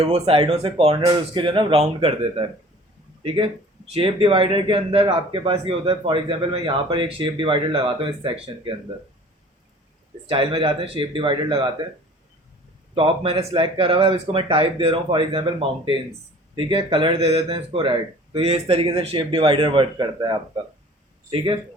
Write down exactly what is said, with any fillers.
वो साइडों से कॉर्नर उसके जो ना राउंड कर देता है, ठीक है। शेप डिवाइडर के अंदर आपके पास ये होता है, फॉर एग्जांपल मैं यहाँ पर एक शेप डिवाइडर लगाता हूँ इस सेक्शन के अंदर, स्टाइल में जाते हैं शेप डिवाइडर लगाते हैं, टॉप मैंने सेलेक्ट करा हुआ है, अब इसको मैं टाइप दे रहा हूँ फॉर एग्जांपल माउंटेन्स, ठीक है, कलर दे देते हैं इसको रेड, तो ये इस तरीके से शेप डिवाइडर वर्क करता है आपका, ठीक है।